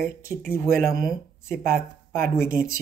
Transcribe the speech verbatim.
qui te livre l'amour, c'est pas pas doué gen